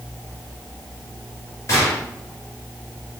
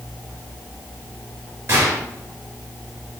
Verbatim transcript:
(no speech)